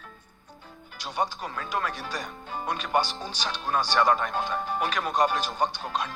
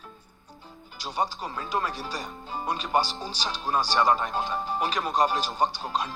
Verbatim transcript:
जो वक्त को मिनटों में गिनते हैं, उनके पास उनसठ गुना ज्यादा टाइम होता है, उनके मुकाबले जो वक्त को घंटों